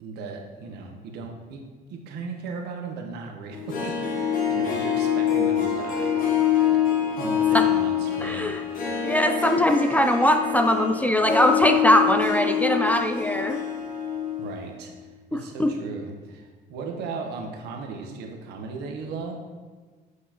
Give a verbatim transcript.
that, you know, you don't you you kinda care about him, but not really. You know, you expect him to die all So nine months for you. Yeah, sometimes you kinda want some of them too. You're like, "Oh, take that one already. Get him out of here." Right. It's so true. What about, um, comedies? Do you have a comedy that you love?